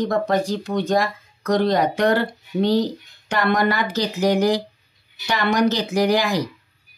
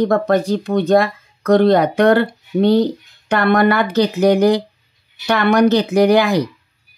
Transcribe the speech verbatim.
बाप्पाची पूजा करूया. तर मी तामणात घेतलेले तामण घेतलेले आहे.